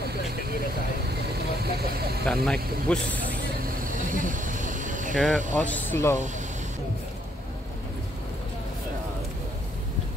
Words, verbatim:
Kita naik bus ke Oslo.